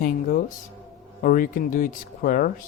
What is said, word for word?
triangles, or you can do it squares.